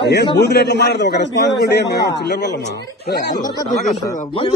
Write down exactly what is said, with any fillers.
ఏం బూతులు ఎట్లా మాట్లాడతావు? ఒక రెస్పాన్సిబిలిటీ చిల్లర వల్లమ్మా.